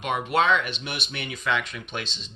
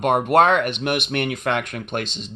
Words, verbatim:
barbed wire, as most manufacturing places